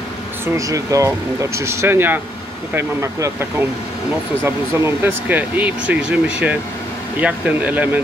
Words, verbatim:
służy do, do czyszczenia. Tutaj mam akurat taką mocno zabrudzoną deskę i przyjrzymy się, jak ten element